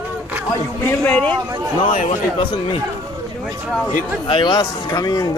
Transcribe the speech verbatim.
Are you married? No, it, was, it wasn't me. It, I was coming in